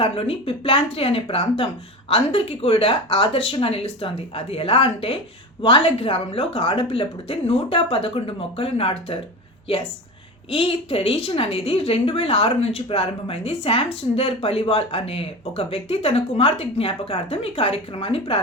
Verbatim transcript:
లోని పిప్లాంత్రి అనే ప్రాంతం అందరికీ కూడా ఆదర్శంగా నిలుస్తోంది. అది ఎలా అంటే వాళ్ళ గ్రామంలో ఒక ఆడపిల్ల పుడితే నూట పదకొండు మొక్కలు నాటుతారు. ఎస్, ఈ ట్రెడిషన్ అనేది రెండు వేల ఆరు నుంచి ప్రారంభమైంది. శ్యామ్ సుందర్ పలివాల్ అనే ఒక వ్యక్తి తన కుమార్తె జ్ఞాపకార్థం ఈ కార్యక్రమాన్ని ప్రారంభించారు.